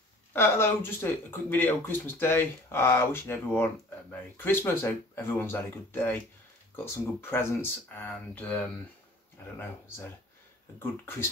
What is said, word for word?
Uh, hello, just a, a quick video on Christmas Day. Uh, wishing everyone a Merry Christmas. I hope everyone's had a good day, got some good presents, and um, I don't know, has had a good Christmas.